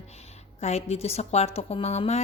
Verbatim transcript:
Kahit dito sa kwarto ko mga mahal,